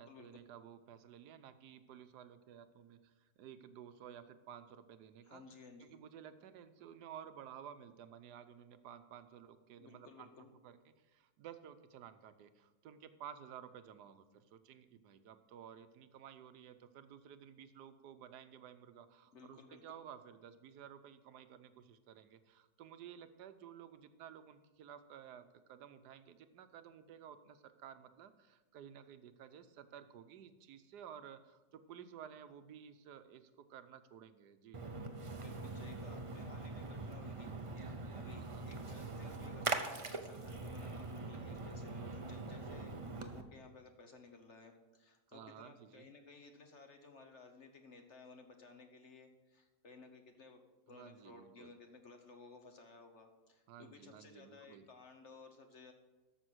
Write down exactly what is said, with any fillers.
पैसे देने बिल्कुल। का वो फैसला लिया ना कि पुलिस वालों के हाथों में एक दो सौ या फिर पाँच सौ रुपए देने हाँ का। जी, हाँ क्योंकि जी। मुझे लगता है ना इनसे उन्हें और बढ़ावा मिलता है। मानिए आज उन्होंने पाँच पाँच सौ लोग के मतलब बिल्कुल, पाँच पाँच बिल्कुल। सौ करके दस लोग के चालान काटे, तो उनके पाँच हज़ार रुपए जमा हो गए। फिर सोचेंगे कि भाई अब तो और इतनी कमाई हो रही है, तो फिर दूसरे दिन बीस लोगों को बनाएँगे भाई मुर्गा और बिल्कुल, उससे क्या बिल्कुल। होगा फिर दस बीस हज़ार रुपए की कमाई करने की कोशिश करेंगे। तो मुझे ये लगता है जो लोग जितना लोग उनके खिलाफ क क कदम उठाएँगे, जितना कदम उठेगा उतना सरकार मतलब कहीं न कहीं देखा जाए सतर्क होगी इस चीज़ से और जो पुलिस वाले हैं वो भी इस इसको करना छोड़ेंगे। जी। बिल्कुल सही कहा आपने। हाल ही में घटना हुई थी। अभी एक चर्च थे, उसमें अगर पैसा निकल रहा था, तो मतलब एक ऐसे मौजूद जज थे, लोगों के यहाँ पे अगर पैसा निकल रहा है, तो हाँ, हाँ। कितना जी, जी। कहीं न कहीं इतने सारे जो हमारे राजनीतिक नेता हैं, उन्हें बचाने के लिए कहीं न कहीं कितने हाँ उन्होंने जी, फ्रॉड किए बिल्कुल। होंगे, कितने गलत लोगों को फँसाया होगा। हाँ क्योंकि जी, हाँ सबसे जी, ज़्यादा एक बिल्कुल। कांड और सबसे ज़्यादा